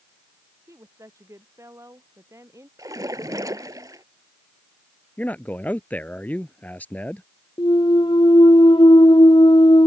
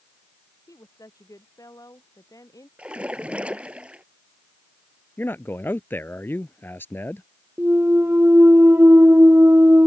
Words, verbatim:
He was such a good fellow, but them Indians... "You're not going out there, are you?" asked Ned.